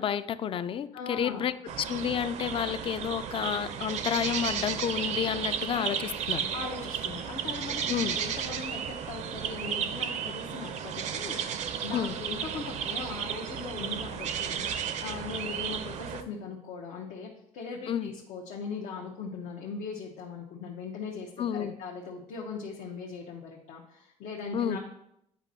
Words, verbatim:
బయట కూడాని కెరీర్ ఆ! బ్రేక్ వచ్చింది అంటే వాళ్ళకేదో ఒక అంతరాయం, అడ్డంకు ఉంది అన్నట్టుగా ఆలోచిస్తున్నారు. ఆలోచిస్తున్నారు. అంటే అది మనకి హ్మ్. ఎంత పరంగా ఎఫెక్ట్ అవుతది ఏంటి అని తెలిసినప్పటికీ, హ్మ్. నాకు ఎంతో కొంత భయం ఆ రోజుల్లో ఉన్నప్పటికీ ఆహ్, నేను వెళ్ళి మా ప్రొఫెసర్స్‌ని కనుక్కోవడం. అంటే కెరీర్ బ్రేక్ హ్మ్. తీసుకోవచ్చా? నేనిలా అనుకుంటున్నాను. ఎంబీఏ చేద్దాం అనుకుంటున్నాను. వెంటనే చేస్తే హ్మ్. హ్మ్. కరెక్టా? లేతే ఉద్యోగం చేసి ఎంబీఏ చేయడం కరెక్టా? లేదంటే హ్మ్. నాకు